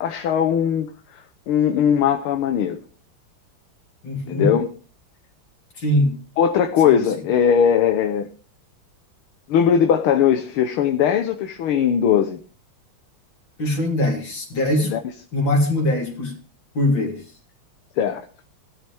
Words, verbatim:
achar um, um, um mapa maneiro, entendeu? Sim. Outra coisa, sim, sim. É... número de batalhões, fechou em dez ou fechou em doze? Fechou em dez. dez, dez. No máximo dez por, por vez. Certo.